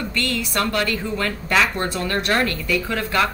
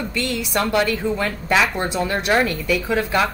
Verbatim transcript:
be somebody who went backwards on their journey. They could have got